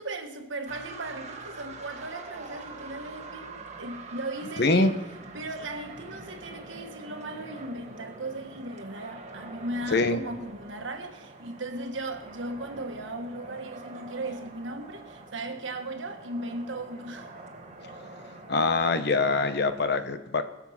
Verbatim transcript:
súper, súper fácil para mí porque son cuatro letras, o sea, si tú la lees bien, eh, lo dices bien, Sí, pero la gente no se tiene que decir lo malo de inventar cosas y de verdad a mí me da como, sí, como una rabia. Entonces yo, yo cuando voy a un lugar y yo no quiero decir mi nombre, ¿sabes qué hago yo? Invento uno. Ah, ya, ya, para, que- pa-